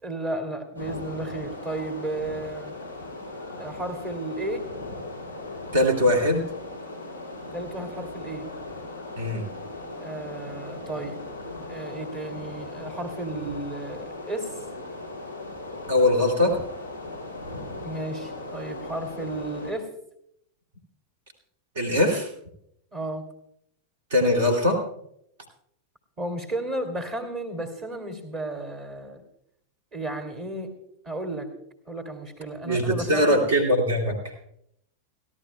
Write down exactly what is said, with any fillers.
لا لا، بإذن الله خير. طيب آه، حرف ال A. تالت واحد. تالت واحد حرف ال A. مم. آه طيب، آه ايه تاني؟ آه، حرف ال S. أول غلطة. ماشي. طيب حرف ال F. الإف. اه تاني غلطة. هو مشكلة ان انا بخمن، بس انا مش ب يعني ايه، اقول لك اقول لك على المشكلة. انا مش انا بتقرا بخمن. الكلمة قدامك.